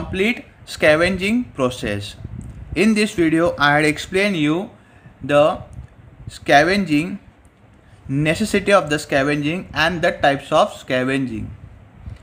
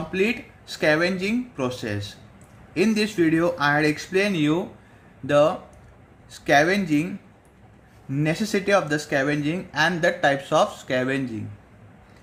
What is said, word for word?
complete scavenging process. In this video, I had explained you the scavenging, necessity of the scavenging and the types of scavenging.